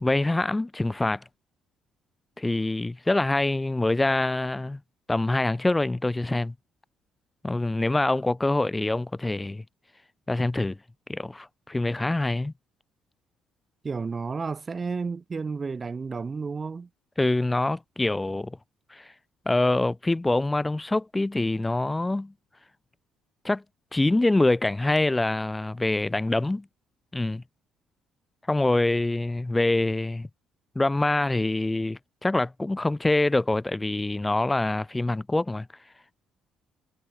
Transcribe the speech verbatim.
Vây hãm trừng phạt thì rất là hay, mới ra tầm hai tháng trước rồi nhưng tôi chưa xem. Ờ, nếu mà ông có cơ hội thì ông có thể ra xem thử, kiểu phim đấy khá hay ấy. Kiểu nó là sẽ thiên về đánh đấm đúng không? Ừ, nó kiểu ờ, phim của ông Ma Dong Seok ý thì nó chắc chín trên mười cảnh hay là về đánh đấm. Ừ. Xong rồi về drama thì chắc là cũng không chê được rồi, tại vì nó là phim Hàn Quốc mà.